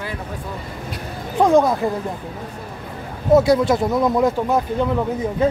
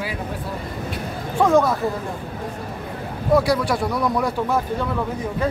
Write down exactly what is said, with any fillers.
Solo gaje del viaje. Ok, muchachos, no los molesto más, que yo me lo vendí, ¿ok?